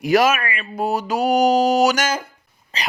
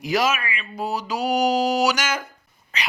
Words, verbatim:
يعبدون